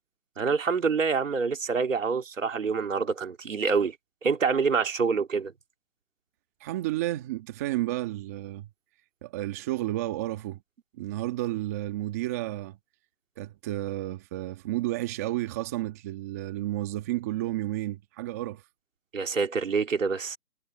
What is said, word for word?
انا الحمد لله يا عم، انا لسه راجع اهو. الصراحه اليوم النهارده كان تقيل قوي. انت عامل ايه مع الشغل وكده؟ الحمد لله. انت فاهم بقى ال- الشغل بقى وقرفه. النهارده ال- المديرة كانت آه، في في مود وحش قوي، خصمت لل- للموظفين كلهم يومين، حاجة قرف. يا ساتر، ليه كده بس؟